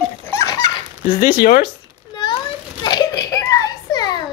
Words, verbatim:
Is this yours? No, it's Baby Rice's.